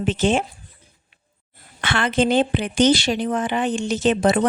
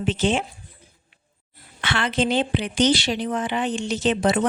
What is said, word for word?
ನಂಬಿಕೆ. ಹಾಗೆಯೇ ಪ್ರತಿ ಶನಿವಾರ ಇಲ್ಲಿಗೆ ಬರುವ